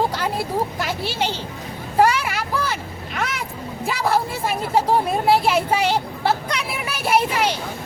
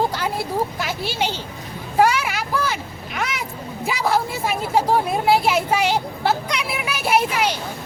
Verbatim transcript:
सुख आणि दुःख काही नाही. तर आपण आज ज्या भाऊने सांगितलं तो निर्णय घ्यायचा आहे, पक्का निर्णय घ्यायचा आहे.